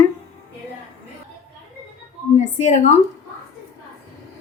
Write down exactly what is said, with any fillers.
சீரகம்,